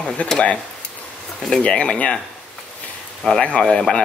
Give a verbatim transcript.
hình thức các bạn, đơn giản các bạn nha. Và lát hồi bạn nào